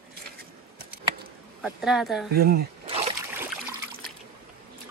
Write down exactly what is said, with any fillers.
പത്രാതാ